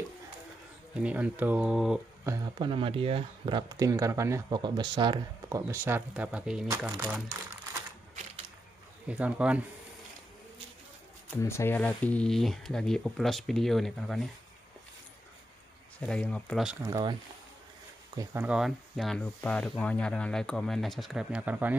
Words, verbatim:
Ini untuk eh, apa nama dia, grafting kawan-kawan ya, pokok besar pokok besar kita pakai ini kawan-kawan. Oke kawan-kawan, teman saya lagi lagi upload video nih kawan-kawan ya, saya lagi ngupload kawan-kawan. Oke kawan-kawan, jangan lupa dukungannya dengan like, komen, dan subscribe nya kawan-kawan ya.